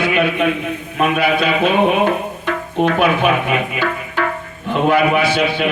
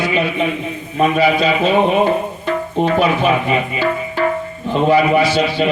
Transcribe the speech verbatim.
मंगराचा को ऊपर फाड़ दिया। भगवान वासव